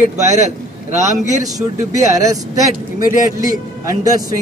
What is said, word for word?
It viral. Ramgir should be arrested immediately under string.